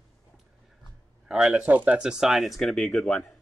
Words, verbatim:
All right, let's hope that's a sign it's going to be a good one.